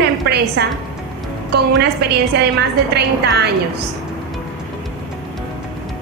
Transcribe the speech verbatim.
Una empresa con una experiencia de más de treinta años.